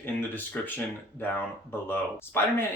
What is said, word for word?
in the description down below. Spider-Man